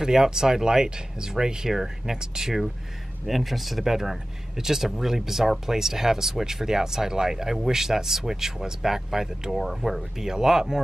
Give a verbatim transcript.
The outside light is right here next to the entrance to the bedroom. It's just a really bizarre place to have a switch for the outside light. I wish that switch was back by the door where it would be a lot more